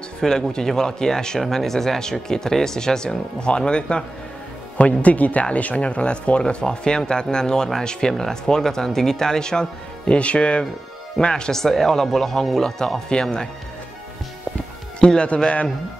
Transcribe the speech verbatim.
főleg úgy, hogy valaki elsőre megnézi az első két részt, és ez jön a harmadiknak, hogy digitális anyagra lett forgatva a film, tehát nem normális filmre lett forgatva, hanem digitálisan, és más lesz alapból a hangulata a filmnek. Illetve